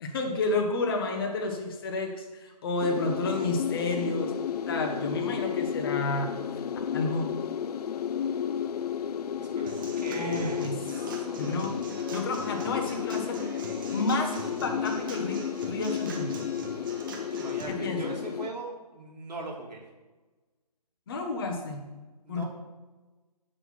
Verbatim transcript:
Qué locura, imagínate los easter eggs o de pronto los misterios. O sea, yo me imagino que será algo. No, yo creo que me acabo de decir que va a ser más impactante que el Red Dead. ¿Qué piensas? Yo ese juego no lo jugué. ¿No lo jugaste? No.